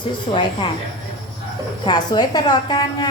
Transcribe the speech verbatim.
สวยๆค่ะค่ะสวยตลอดการงาน